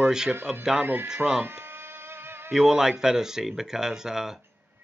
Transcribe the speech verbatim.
worship of Donald Trump, you will like Phetasy because uh,